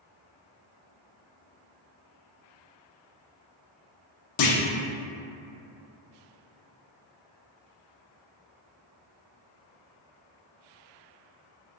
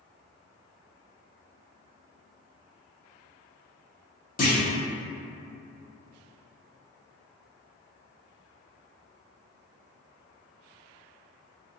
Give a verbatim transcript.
(no speech)